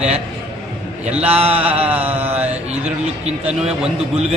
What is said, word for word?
ಎಲ್ಲ ಇದರಲ್ಲಕ್ಕಿಂತನೂ ಒಂದು ಗುಲ್ಗ